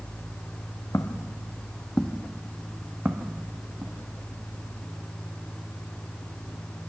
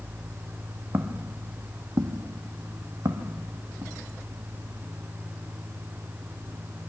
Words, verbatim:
(no speech)